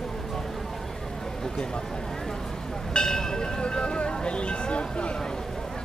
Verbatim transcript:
Ok, ma. Bellissimo.